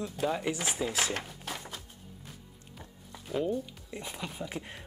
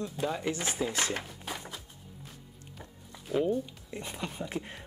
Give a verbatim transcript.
da existência. Ou